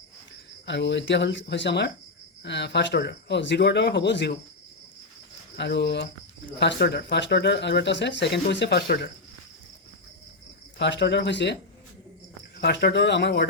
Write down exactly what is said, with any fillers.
আৰু এতিয়া হ'ল হৈছে আমাৰ ফাৰ্ষ্ট অৰ্ডাৰ অঁ জিৰ' অৰ্ডাৰ হ'ব জিৰ' আৰু ফাৰ্ষ্ট অৰ্ডাৰ ফাৰ্ষ্ট অৰ্ডাৰ আৰু এটা আছে ছেকেণ্ডটো হৈছে ফাৰ্ষ্ট অৰ্ডাৰ ফাৰ্ষ্ট অৰ্ডাৰ হৈছে ফাৰ্ষ্ট অৰ্ডাৰ আমাৰ অৰ্ডাৰ